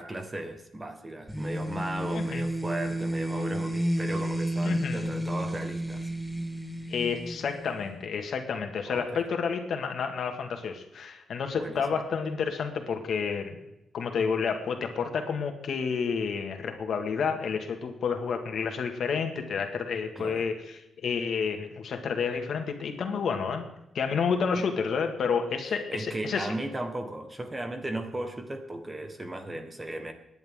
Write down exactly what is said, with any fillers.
clases básicas, medio magos, medio fuertes, medio maduros, pero como que son dentro de todos realistas. Exactamente, exactamente. O sea, el aspecto realista, na- na- nada fantasioso. Entonces está Buenísimo. bastante interesante porque, como te digo, le ap- te aporta como que rejugabilidad. El hecho de tú puedes jugar con clases diferentes, te da estrate- Claro. puedes eh, usar estrategias diferentes y, y está muy bueno, ¿eh? Que a mí no me gustan los shooters, ¿eh? Pero ese, Es ese, que ese a mí sí. tampoco. Yo generalmente no juego shooters porque soy más de, no sé,